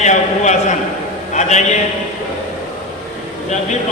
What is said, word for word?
या उपवासन आ जाइए। जब भी